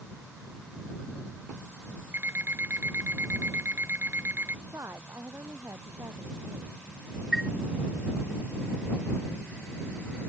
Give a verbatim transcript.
Besides, I have only heard the servants' voice.